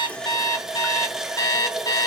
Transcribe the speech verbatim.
(no speech)